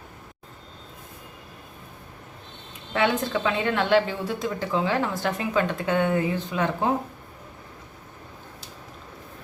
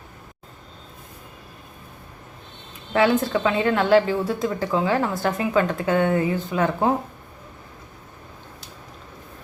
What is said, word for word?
Balance இருக்க பன்னீரை நல்லா இப்படி உதிர்த்து விட்டுக்கோங்க. நம்ம ஸ்டஃபிங் பண்ணுறதுக்கு யூஸ்ஃபுல்லாக இருக்கும்.